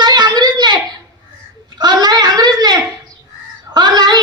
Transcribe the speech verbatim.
अंग्रेज ने और ना ही अंग्रेज ने और ना ही